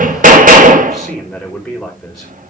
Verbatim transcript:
never seen that it would be like this.